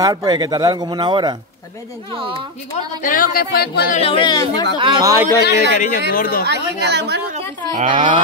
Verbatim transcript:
Pues que tardaron como una hora. Tal vez no. Creo que fue cuando la hora del almuerzo. Ay, qué cariño, gordo. Aquí en el almuerzo. Ah.